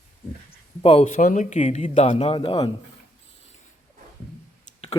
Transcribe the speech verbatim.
पावसानं केली दाणादाण